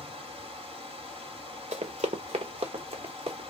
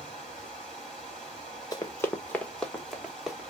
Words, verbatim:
(no speech)